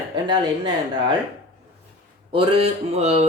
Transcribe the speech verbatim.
என்றால் என்ன என்றால் ஒரு